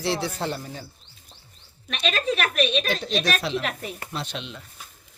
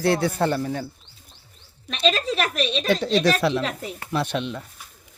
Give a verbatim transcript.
যে ঈদের সালামি নেন না, এটা ঠিক আছে, এটা এটা ঠিক আছে, মাশাআল্লাহ।